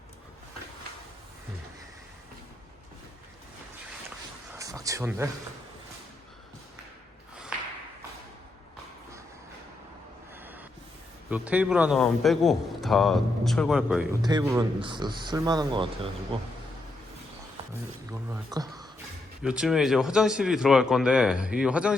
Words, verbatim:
싹 치웠네. 요 테이블 하나만 빼고 다 철거할 거예요. 요 테이블은 쓰, 쓸만한 것 같아가지고 이걸로 할까? 요쯤에 이제 화장실이 들어갈 건데 이 화장실